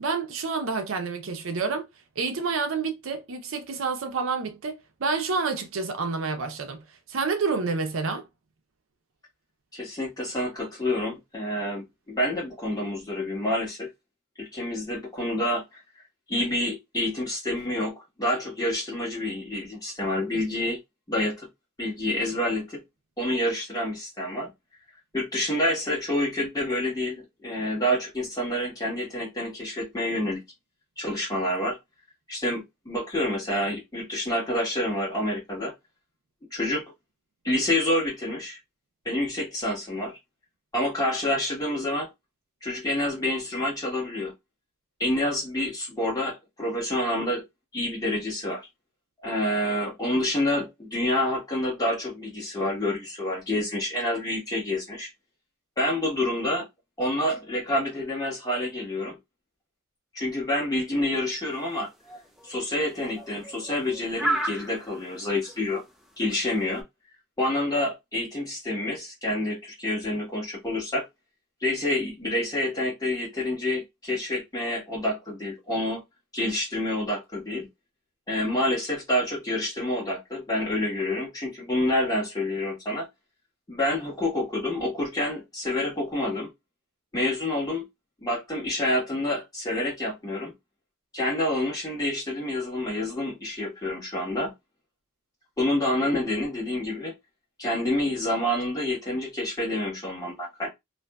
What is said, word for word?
Ben şu an daha kendimi keşfediyorum. Eğitim hayatım bitti. Yüksek lisansım falan bitti. Ben şu an açıkçası anlamaya başladım. Sende durum ne mesela? Kesinlikle sana katılıyorum. Ee, ben de bu konuda muzdaribim maalesef. Ülkemizde bu konuda iyi bir eğitim sistemi yok. Daha çok yarıştırmacı bir eğitim sistemi var. Bilgiyi dayatıp, bilgiyi ezberletip onu yarıştıran bir sistem var. Yurt dışında ise çoğu ülkede böyle değil. Ee, daha çok insanların kendi yeteneklerini keşfetmeye yönelik çalışmalar var. İşte bakıyorum mesela yurt dışında arkadaşlarım var Amerika'da. Çocuk liseyi zor bitirmiş. Benim yüksek lisansım var. Ama karşılaştırdığımız zaman çocuk en az bir enstrüman çalabiliyor. En az bir sporda profesyonel anlamda iyi bir derecesi var. Ee, onun dışında dünya hakkında daha çok bilgisi var, görgüsü var. Gezmiş, en az bir ülke gezmiş. Ben bu durumda onunla rekabet edemez hale geliyorum. Çünkü ben bilgimle yarışıyorum ama sosyal yeteneklerim, sosyal becerilerim geride kalıyor, zayıflıyor, gelişemiyor. Bu anlamda eğitim sistemimiz, kendi Türkiye üzerinde konuşacak olursak, bireysel, bireysel yetenekleri yeterince keşfetmeye odaklı değil, onu geliştirmeye odaklı değil. E, maalesef daha çok yarıştırma odaklı, ben öyle görüyorum. Çünkü bunu nereden söylüyorum sana? Ben hukuk okudum, okurken severek okumadım. Mezun oldum, baktım iş hayatında severek yapmıyorum. Kendi alanımı şimdi değiştirdim yazılıma, yazılım işi yapıyorum şu anda. Bunun da ana nedeni dediğim gibi kendimi zamanında yeterince keşfedememiş olmamdan kaynaklı.